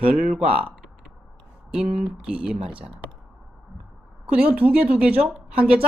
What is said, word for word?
별과 인기 이 말이잖아. 근데 이건 두 개 두 개죠? 한 개짜?